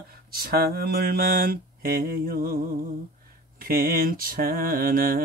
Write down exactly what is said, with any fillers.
참을만 해요. 괜찮아.